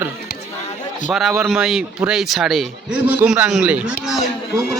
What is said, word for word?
बराबरमै पुरै छाडे कुमराङले।